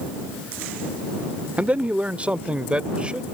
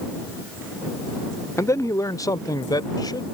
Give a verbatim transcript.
And then he learned something that should